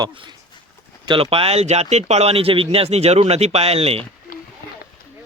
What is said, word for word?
ચલો પાયલ જાતે જ પાડવાની છે, વિઘ્નેશની જરૂર નથી પાયલને.